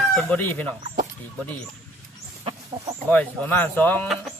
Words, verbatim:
เป็นบอดี้พี่น้องปีกบอดี้ร้อยประมาณสอง